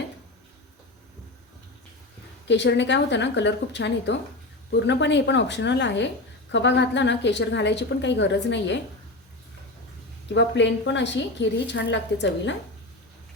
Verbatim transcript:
केशरने काय होतं ना, कलर खूप छान येतो. पूर्णपणे हे पण ऑप्शनल आहे. खवा घातला ना, केशर घालायची पण काही गरज नाही आहे, किंवा प्लेन पण अशी खीर ही छान लागते चवीला.